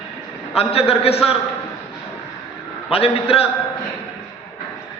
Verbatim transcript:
आमचे गरके सर, माझे मित्र,